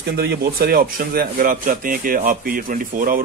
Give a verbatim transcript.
इसके अंदर ये बहुत सारे ऑप्शंस हैं। अगर आप चाहते हैं कि आपके ये ट्वेंटी फोर आवर